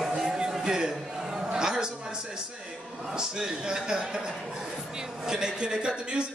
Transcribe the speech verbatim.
Yeah. I heard somebody say sing. Sing. Can they can they cut the music?